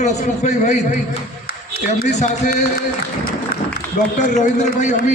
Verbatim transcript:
હસમુખભાઈ ભાઈ, એમની સાથે ડૉક્ટર રવિન્દ્રભાઈ અમી